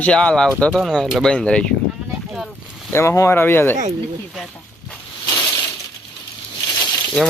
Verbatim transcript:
ચાલ આવતો હતો ને એટલે બંધ રહીશું એમાં હું હારા વ્યા જાય